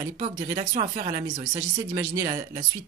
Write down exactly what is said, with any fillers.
À l'époque des rédactions à faire à la maison, il s'agissait d'imaginer la, la suite